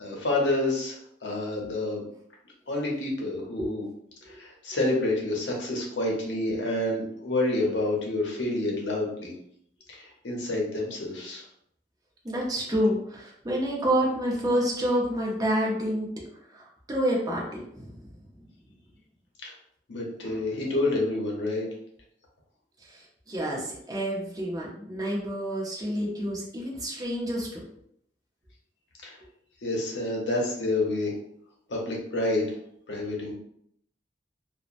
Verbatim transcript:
Uh, fathers are the only people who celebrate your success quietly and worry about your failure loudly inside themselves. That's true. When I got my first job, my dad didn't throw a party. But uh, he told everyone, right? Yes, everyone, neighbors, relatives, even strangers too. Yes, uh, that's their way. Public pride, private